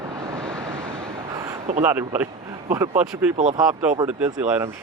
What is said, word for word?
Well, not everybody, but a bunch of people have hopped over to Disneyland, I'm sure.